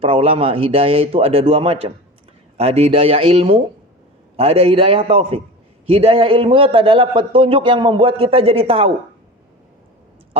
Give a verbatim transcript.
para ulama, hidayah itu ada dua macam. Ada hidayah ilmu, ada hidayah taufik. Hidayah ilmu itu adalah petunjuk yang membuat kita jadi tahu.